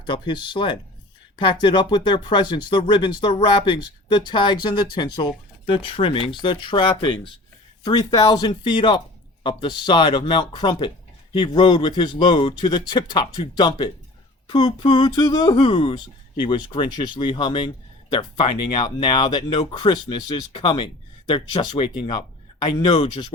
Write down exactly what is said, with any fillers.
up his sled, packed it up with their presents, the ribbons, the wrappings, the tags and the tinsel, the trimmings, the trappings. Three thousand feet up, up the side of Mount Crumpet, he rode with his load to the tip-top to dump it. Pooh-pooh to the Who's, he was grinchishly humming. They're finding out now that no Christmas is coming. They're just waking up. I know just